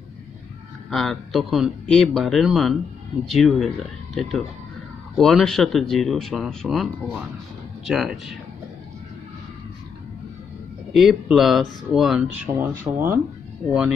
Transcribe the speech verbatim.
আর তখন এ বারের মান জিরো হয়ে যায়, তাই তো? ওয়ানের সাথে জিরো সমান সমান ওয়ান। চার এ প্লাস ওয়ান সমান সমান ওয়ান